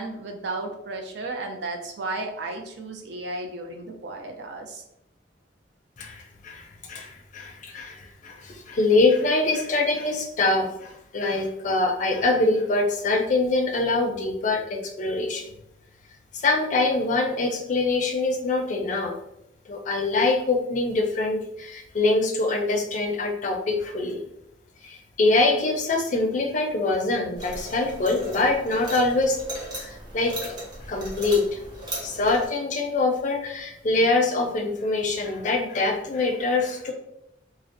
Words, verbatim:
and without pressure, and that's why I choose A I during the quiet hours. Late night studying is tough. Like, uh, I agree, but search engine allow deeper exploration. Sometimes one explanation is not enough. So I like opening different links to understand a topic fully. A I gives a simplified version that's helpful but not always like complete. Search engine offer layers of information that depth matters to.